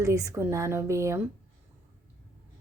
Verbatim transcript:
తీసుకున్నాను బియ్యం.